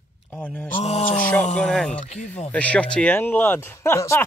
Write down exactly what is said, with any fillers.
Oh no, it's oh, not. It's a shotgun end. Give off a shotty end, lad. That's